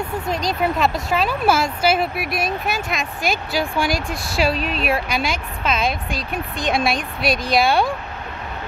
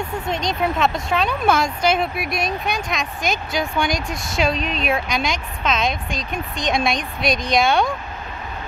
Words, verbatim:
This is Whitney from Capistrano Mazda. I hope you're doing fantastic. Just wanted to show you your M X five so you can see a nice video.